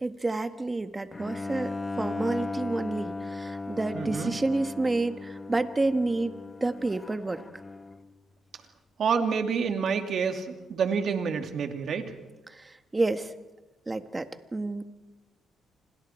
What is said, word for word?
Exactly, that was a formality only. The Hmm. decision is made, but they need the paperwork. Or maybe in my case, the meeting minutes, maybe, right? Yes, like that. Mm,